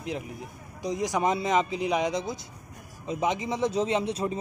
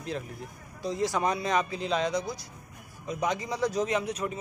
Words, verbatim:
ये रख लीजिए। तो ये सामान मैं आपके लिए लाया था कुछ, और बाकी मतलब जो भी हमसे छोटी